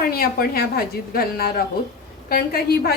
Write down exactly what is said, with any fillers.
आणि आपण ह्या भाजीत घालणार आहोत, कारण का ही भाजी